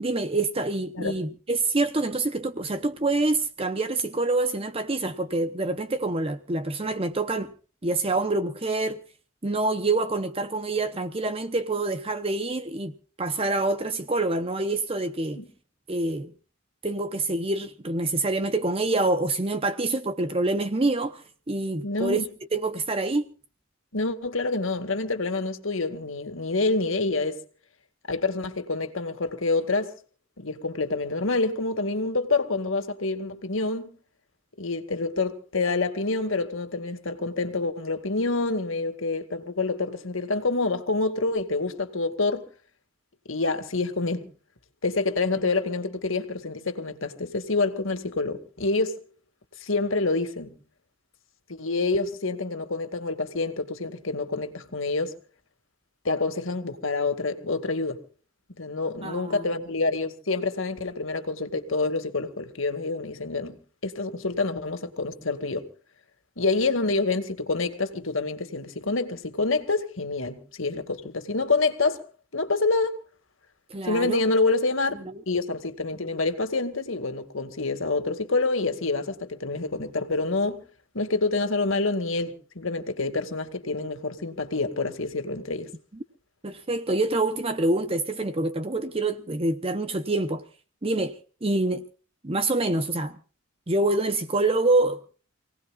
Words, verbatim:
Dime, esta, y, y es cierto que entonces que tú, o sea, tú puedes cambiar de psicóloga si no empatizas, porque de repente como la, la persona que me toca, ya sea hombre o mujer, no llego a conectar con ella tranquilamente, puedo dejar de ir y pasar a otra psicóloga. No hay esto de que eh, tengo que seguir necesariamente con ella o, o si no empatizo es porque el problema es mío y por eso No, es que tengo que estar ahí. no, no, claro que no. Realmente el problema no es tuyo, ni, ni de él ni de ella. Es, hay personas que conectan mejor que otras y es completamente normal. Es como también un doctor cuando vas a pedir una opinión y el doctor te da la opinión, pero tú no terminas de estar contento con la opinión y medio que tampoco el doctor te hace sentir tan cómodo, vas con otro y te gusta tu doctor y ya sigues con él. Pese a que tal vez no te dio la opinión que tú querías, pero sentiste que conectaste. Es igual con el psicólogo. Y ellos siempre lo dicen. Si ellos sienten que no conectan con el paciente o tú sientes que no conectas con ellos, te aconsejan buscar a otra, otra ayuda. O sea, no, nunca te van a Ah, obligar. Ellos siempre saben que la primera consulta y todos los psicólogos con los que yo me he ido me dicen, bueno, esta consulta nos vamos a conocer tú y yo. Y ahí es donde ellos ven si tú conectas y tú también te sientes si conectas. Si conectas, genial, sigues la consulta. Si no conectas, no pasa nada. Simplemente ya claro. no lo vuelves a llamar y ellos tam- sí también tienen varios pacientes y bueno, consigues a otro psicólogo y así vas hasta que termines de conectar. Pero no, no es que tú tengas algo malo ni él, simplemente que hay personas que tienen mejor simpatía, por así decirlo, entre ellas. Perfecto. Y otra última pregunta, Stephanie, porque tampoco te quiero eh, dar mucho tiempo. Dime, y ne- más o menos, o sea, yo voy donde el psicólogo